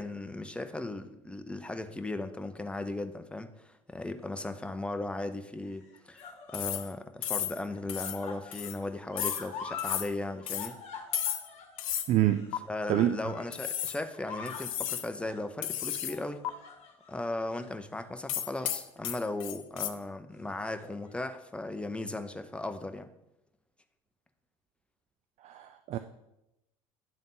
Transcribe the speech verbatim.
مش شايفها ال- الحاجة الكبيرة. انت ممكن عادي جدا، فاهم، آه، يبقى مثلا في عمارة عادي، في آه، فرد أمن للعمارة، في نوادي حواليك لو في شقة عادية يعني، فاهمني. امم طب انت. فلو أنا شا- شايف يعني ممكن تفكر فيها ازاي. لو فرق الفلوس كبير قوي آه، وانت مش معاك مثلا فخلاص، اما لو آه، معاك ومتاح فهي ميزة انا شايفها افضل يعني.